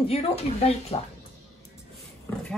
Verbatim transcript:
نديرو يبدا يطلع.